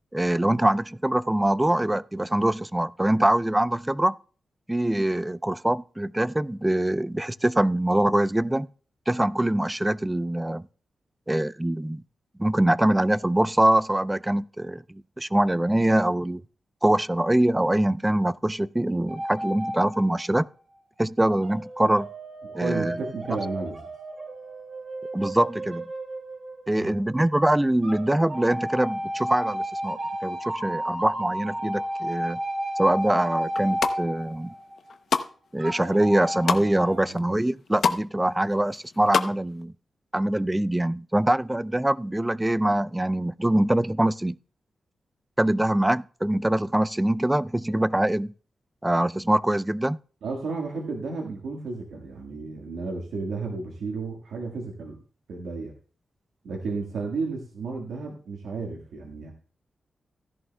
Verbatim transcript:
آه لو انت ما عندكش خبره في الموضوع يبقى يبقى صندوق استثمار. طب انت عاوز يبقى عندك خبره، في كورسات بتتاخد بحيث تفهم الموضوع ده كويس جدا، تفهم كل المؤشرات اللي ممكن نعتمد عليها في البورصه، سواء بقى كانت الشموع اليابانيه او القوه الشرائيه او ايا كان اللي هتخش فيه، الحاجات اللي ممكن تعرفها المؤشرات بحيث تقدر ان انت تقرر آه بالظبط كده. آه بالنسبه بقى للذهب، لا انت كده بتشوف عائد على الاستثمار، انت ما بتشوفش ارباح معينه في ايدك، آه سواء بقى كانت آه شهريه سنويه ربع سنويه، لا دي بتبقى حاجه بقى استثمار على المدى على المدى البعيد يعني. طب انت عارف بقى الذهب بيقول لك ايه، ما يعني محدود من ثلاث لخمس سنين. خلي الذهب معاك من ثلاث لخمس سنين كده بحيث يجيب لك عائد على استثمار كويس جدا. انا بصراحه بحب الذهب يكون فيزيكال، يعني ان انا بشتري ذهب وبشيله حاجه فيزيكال في ايديا، لكن صناديق الاستثمار الذهب مش عارف يعني